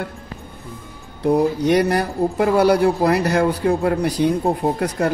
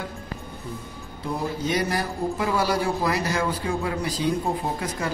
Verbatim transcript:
तो ये मैं ऊपर वाला जो पॉइंट है उसके ऊपर मशीन को फोकस कर